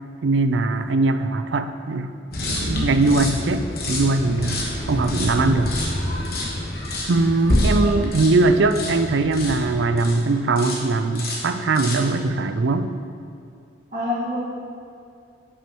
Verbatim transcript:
Thế nên là anh em phải hòa thuận, ganh đua thì chết, ganh đua thì không hợp làm ăn được. uhm, Em hình như là trước anh thấy em là ngoài làm văn phòng, làm part time ở đâu vậy thì phải đúng không?